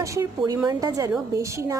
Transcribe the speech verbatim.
রসের পরিমাণটা যেন বেশি না